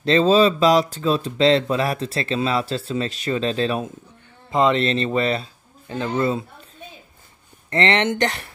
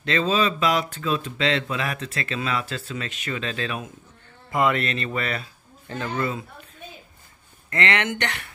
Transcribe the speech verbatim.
They were about to go to bed, but I had to take them out just to make sure that they don't party anywhere in the room. And